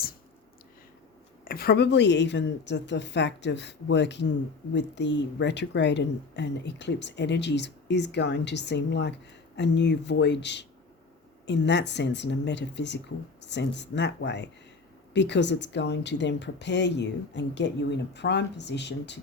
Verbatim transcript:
probably even the, the fact of working with the retrograde and, and eclipse energies is going to seem like a new voyage in that sense, in a metaphysical sense in that way, because it's going to then prepare you and get you in a prime position to